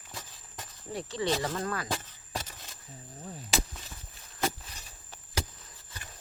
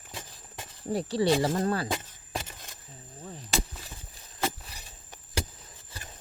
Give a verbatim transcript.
นี่กินเหลนแล้วมันมันโอ้ย